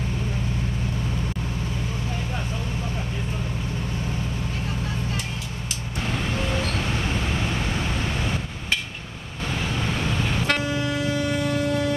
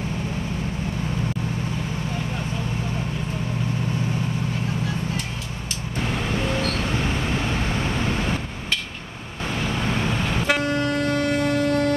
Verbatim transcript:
(no speech)